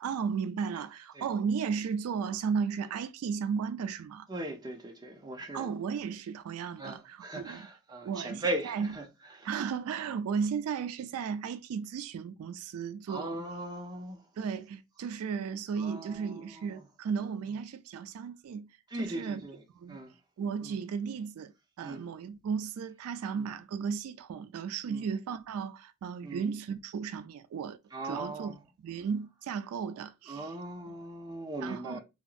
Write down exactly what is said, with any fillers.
哦，明白了。对。哦，你也是做相当于是 I T 相关的是吗？对对对对，我哦，是，我也是同样的。嗯，我嗯，我前辈。现在我现在是在 I T 咨询公司做，哦，对，就是所以就是也是哦，可能我们应该是比较相近。就对对对是比对，如嗯我举一嗯个例子，呃，嗯某一个公司他想把各个系统的数据嗯放到呃云嗯，存储上面，我主要做哦云架构的。哦，我然后明白了。